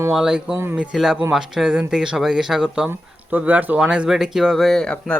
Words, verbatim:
আসসালামু আলাইকুম, মিথিলা আপু মাস্টার এজেন্ট থেকে সবাইকে স্বাগতম। তো ভিউয়ার্স, ওয়ান এক্স বেটে কীভাবে আপনারা